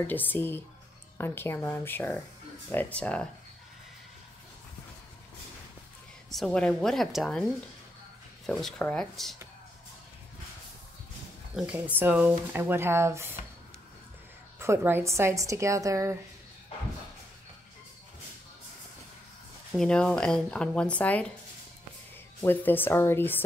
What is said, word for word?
Hard to see on camera, I'm sure, but uh, so what I would have done if it was correct, okay, so I would have put right sides together, you know, and on one side with this already